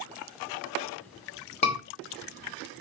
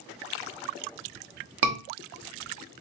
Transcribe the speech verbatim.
(no speech)